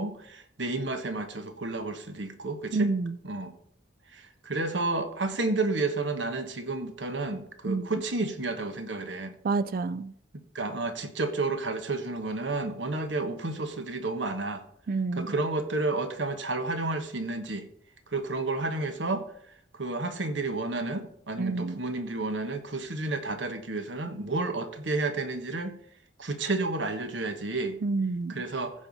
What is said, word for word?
내 입맛에 맞춰서 골라볼 수도 있고, 그치? 음. 어. 그래서 학생들을 위해서는 나는 지금부터는 그 음. 코칭이 중요하다고 생각을 해. 맞아. 그러니까 어, 직접적으로 가르쳐 주는 거는 워낙에 오픈 소스들이 너무 많아. 그러니까 음. 그런 것들을 어떻게 하면 잘 활용할 수 있는지, 그리고 그런 걸 활용해서 그 학생들이 원하는, 아니면 또 음. 부모님들이 원하는 그 수준에 다다르기 위해서는 뭘 어떻게 해야 되는지를 구체적으로 알려줘야지. 음. 그래서